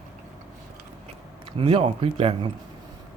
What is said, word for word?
มันจะออกพริกแดงครับ